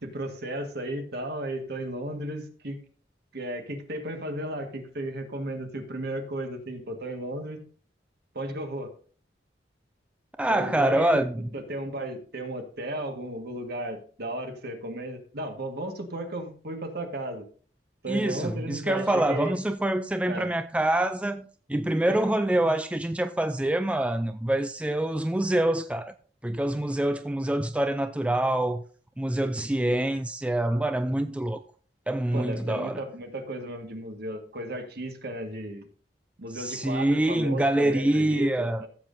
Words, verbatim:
esse processo aí e tal, aí tô em Londres, que é, que, que tem para fazer lá? O que, que você recomenda, assim, primeira coisa, assim, pô, tô em Londres, onde que eu vou? Ah, cara, ó, Tem um, bar- tem um hotel, algum, algum lugar da hora que você recomenda? Não, v- vamos supor que eu fui para sua casa. Tô em isso, isso Londres, que eu ia já falar. Vamos cheguei. supor que você vem pra minha Ah, casa e primeiro rolê eu acho que a gente ia fazer, mano, vai ser os museus, cara. Porque os museus, tipo, o Museu de História Natural, o Museu de Ciência, mano, é muito louco. É pô, muito deve ter da hora. muita, muita coisa mesmo de museu, coisa artística, né? De museu de quadro Sim, famoso também, acredito. galeria.